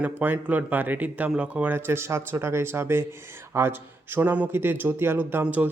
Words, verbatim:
Point load বা রেডির দাম লক্ষ্য করা যাচ্ছে সাতশো টাকা হিসাবে। আজ সোনামুখীতে জ্যোতি আলুর দাম চলছে